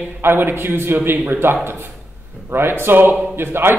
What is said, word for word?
I would accuse you of being reductive, right? So if I